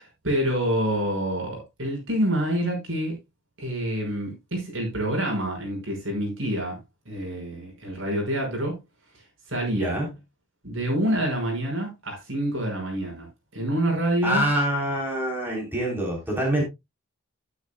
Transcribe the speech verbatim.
Pero el tema era que eh, es el programa en que se emitía eh, el radioteatro salía ¿Ya? de una de la mañana a cinco de la mañana en una radio. Ah, entiendo, totalmente.